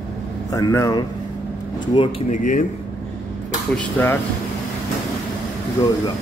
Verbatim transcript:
And now it's working again. If I push start, it goes up.